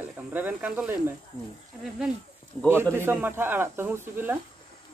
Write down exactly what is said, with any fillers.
Kam reven kan to le me. Reven. Go ta ni sama tha arak tahu sibila.